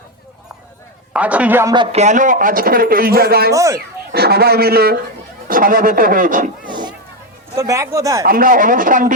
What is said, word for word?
আছি যে আমরা কেন আজকের এই জায়গায় সবাই মিলে সমাবেত হয়েছি। আমরা অনুষ্ঠানটি